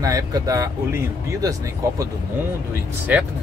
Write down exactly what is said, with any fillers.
na época da Olimpíadas, nem Copa do Mundo, etcétera,